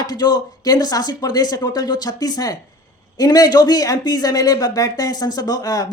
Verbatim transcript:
जो केंद्र शासित प्रदेश है, टोटल जो छत्तीस हैं, इनमें जो भी M Ps M L A बैठते हैं संसद